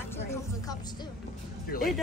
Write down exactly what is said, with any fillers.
Actually, it comes in cups too. It